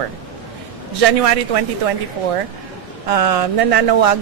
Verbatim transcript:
January twenty twenty-four, uh, nananawagan